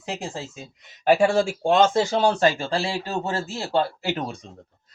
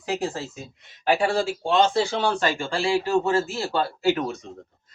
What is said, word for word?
সেকে চাইছে, এখানে যদি cos এর সমান চাইতো তাহলে এইটা উপরে দিয়ে এইটা উপরে চলে যেত।